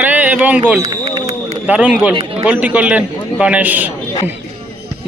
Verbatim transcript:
এবং গোল, দারুণ গোল, গোলটি করলেন গণেশ।